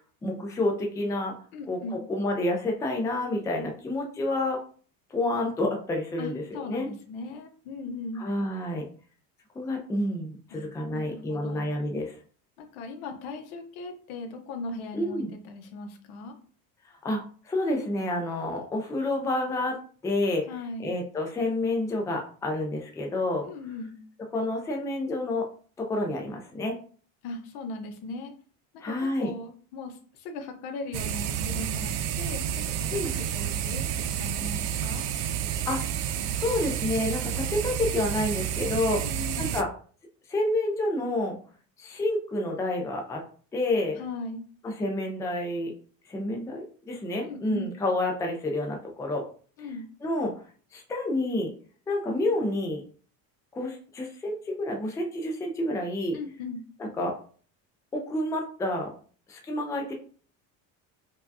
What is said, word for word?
目標的な、こう、うんうん。ここまで痩せたいなみたいな気持ちは、ぽわんとあったりするんあ、ですよそうなんでね。すね。うんうん。はい。そこが、うん、続かなないる今のほど。悩みです。なんか今体重計ってどこの部屋に置いうん。てたりしますか？あ、そうですね。あの、お風呂場があって、はい。えっと、洗面所があるんですけど、うんうん。そこの洗面所のところにありますね。あ、そうなんですね。なんか結はい。構、もうすすぐ測れるようにするのじゃなくて、ちょっと立うん。てかけておいてっていう感じなんですか？あ、そうですね。なんか立てかけてはないんですけど、うん。なんか、せ洗面所のシンクの台があって、はい。ま、洗面台洗面台ですね。うんうん。うん、顔を洗ったりするようなところうん。の下に、なんか妙に、こうじゅっセンチぐらい、ごセンチ、じゅっセンチぐらい、うんうん。なんか奥まった隙間が空いて